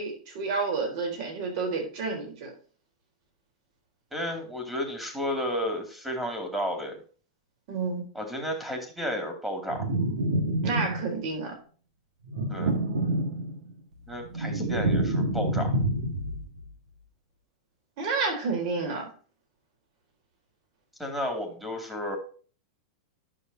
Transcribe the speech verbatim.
除妖额子全球都得挣一挣。哎，我觉得你说的非常有道理。嗯，啊，今天台积电也是暴涨。那肯定啊。对，那台积电也是暴涨。那肯定啊。现在我们就是